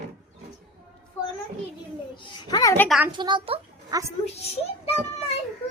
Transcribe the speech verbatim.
হ্যাঁ, একটা গান শোনাও তো।